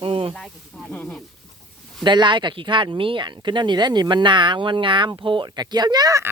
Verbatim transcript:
อืมได้ลายกับขี้ข้านมีอันคือนั่นนี่แหละนี่มันนางมันงามโพดกับเกี้ยวเนี้ย